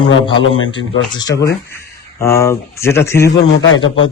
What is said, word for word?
আমরা ভালো মেনটেন করার চেষ্টা করি। যেটা থ্রি ফোর মোটা এটা